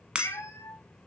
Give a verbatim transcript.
(no speech)